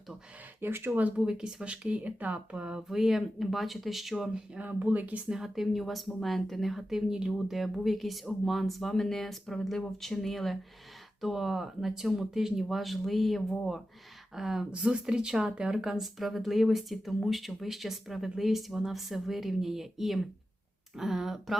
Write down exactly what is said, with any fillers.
Якщо у вас був якийсь важкий етап, ви бачите, що були якісь негативні у вас моменти, негативні люди, був якийсь обман, з вами несправедливо вчинили, то на цьому тижні важливо зустрічати аркан справедливості, тому що вища справедливість, вона все вирівняє. І